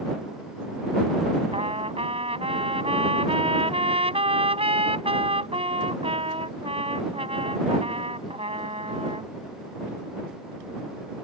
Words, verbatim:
(no speech)